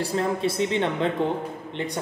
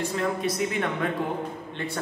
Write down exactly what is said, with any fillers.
इसमें हम किसी भी नंबर को लिख सकते हैं।